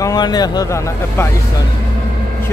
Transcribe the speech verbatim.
刚刚那喝的那一百一十。